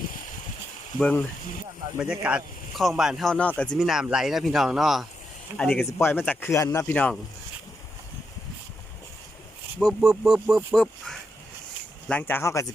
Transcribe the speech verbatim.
เบิ่งบรรยากาศคลองบ้านเฮาเนาะก็สิมีน้ำไหลนะพี่น้องเนาะอันนี้ก็สิปล่อยมาจากเขื่อนนะพี่น้องบึ๊บบึ๊บบึ๊บบึ๊บบึ๊บหลังจากเฮาก็สิ